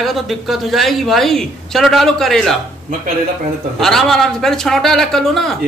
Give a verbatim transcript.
तो दिक्कत हो जाएगी भाई। चलो डालो करेला। मैं करेला पहले तब आराम आराम से पहले छनौटा अलग कर लो ना।